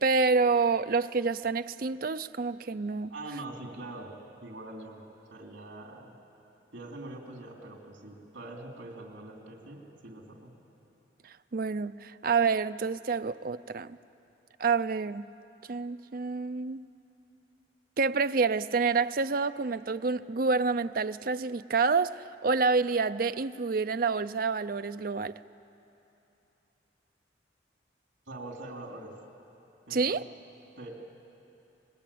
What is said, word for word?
pero los que ya están extintos, como que no. Ah, no, sí, claro, igual yo. O sea, ya, si ya se murió, pues ya, pero pues sí, todavía se puede salvar la especie, sí lo hacemos. Bueno, a ver, entonces te hago otra. A ver. Chan, chan. ¿Qué prefieres, tener acceso a documentos gu- gubernamentales clasificados o la habilidad de influir en la bolsa de valores global? La bolsa de valores, cien ¿Sí? por ciento. Sí,